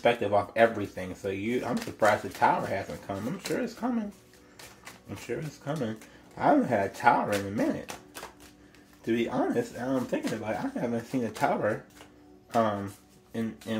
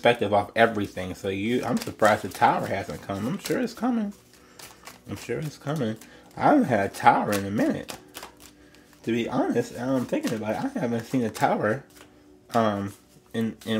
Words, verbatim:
perspective off everything. So you, I'm surprised the tower hasn't come. I'm sure it's coming. I'm sure it's coming. I haven't had a tower in a minute. To be honest, I'm thinking about it, I haven't seen a tower um, in in